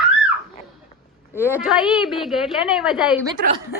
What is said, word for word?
એ જોઈ બી ગઈ એટલે નહીં મજા આવી મિત્રો.